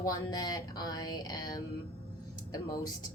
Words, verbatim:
one that I am the most